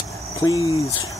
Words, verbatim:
Please